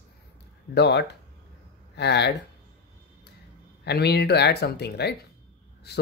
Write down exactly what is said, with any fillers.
dot add, and we need to add something, right?